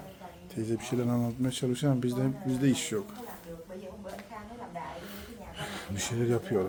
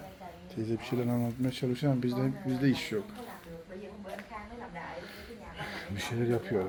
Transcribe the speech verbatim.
Teyze bir şeyler anlatmaya çalışıyor ama bizde, bizde iş yok. Bir şeyler yapıyor.